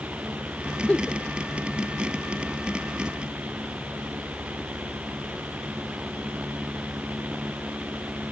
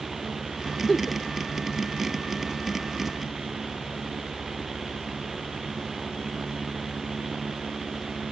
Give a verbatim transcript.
(no speech)